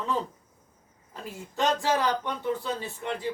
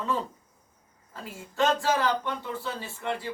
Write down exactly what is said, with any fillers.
म्हणून. आणि इथं जर आपण थोडंसं निष्काळजी